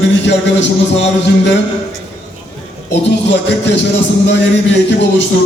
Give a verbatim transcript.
İki arkadaşımız haricinde otuz ile kırk yaş arasında yeni bir ekip oluşturdu.